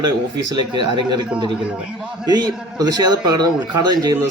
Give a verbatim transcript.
ഓഫീസിലേക്ക് അരങ്ങേറിക്കൊണ്ടിരിക്കുന്നത്. ഈ പ്രതിഷേധ പ്രകടനം ഉദ്ഘാടനം ചെയ്യുന്നത്